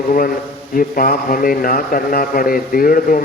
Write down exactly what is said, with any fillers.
भगवान ये पाप हमें ना करना पड़े। डेढ़ दो